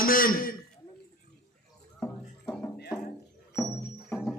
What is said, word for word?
Amen.